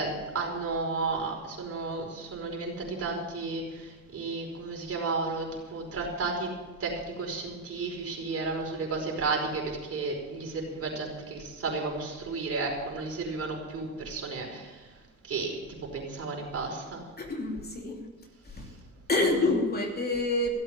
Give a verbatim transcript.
hanno, sono, sono diventati tanti i, come si chiamavano, tipo trattati tecnico-scientifici, erano sulle cose pratiche perché gli serviva gente che sapeva costruire, ecco, non gli servivano più persone che tipo pensavano e basta. Sì. Dunque, eh,